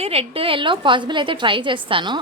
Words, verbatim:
Red yellow possible అయితే try చేస్తాను.